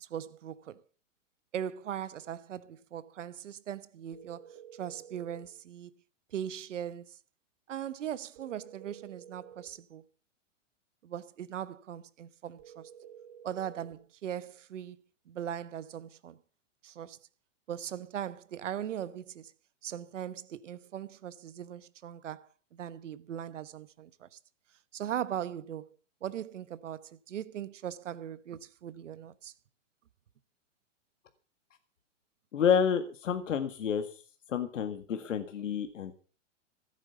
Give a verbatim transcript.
it was broken. It requires, as I said before, consistent behavior, transparency, patience, and yes, full restoration is now possible, but it now becomes informed trust other than a carefree, blind assumption trust. But sometimes the irony of it is sometimes the informed trust is even stronger than the blind assumption trust. So, how about you, though? What do you think about it? Do you think trust can be rebuilt fully or not? Well, sometimes yes, sometimes differently, and